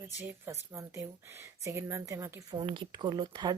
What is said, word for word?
হয়েছে, first মান্থেও, second মান্থে আমাকে phone gift করলো, থার্ড